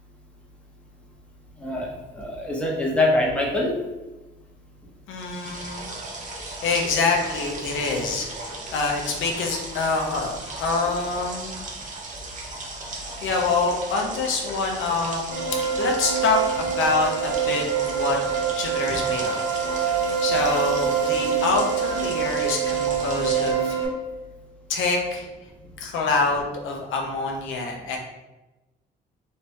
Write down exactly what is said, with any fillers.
Uh, uh, is that is that right, Michael? Mm, exactly, it is. Uh, it's because, uh, um, yeah, well, on this one, um, let's talk about a bit what Jupiter is made of. So, the outer layer is composed of thick cloud of ammonia and